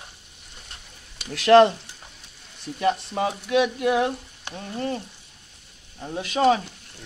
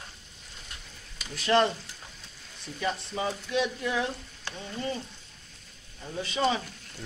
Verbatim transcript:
Michelle, she can't smell good, girl. Mm-hmm. And LaShawn.